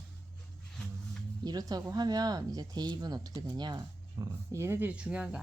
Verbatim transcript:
음. 이렇다고 하면 이제 대입은 어떻게 되냐? 음. 얘네들이 중요한 게